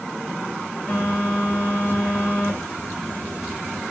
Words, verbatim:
(no speech)